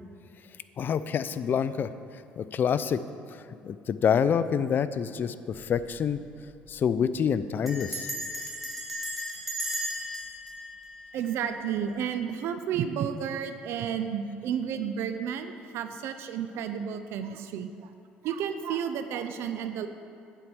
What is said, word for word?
Wow, Casablanca, a classic. The dialogue in that is just perfection, so witty and timeless. Exactly. And Humphrey Bogart and Ingrid Bergman have such incredible chemistry. You can feel the tension and the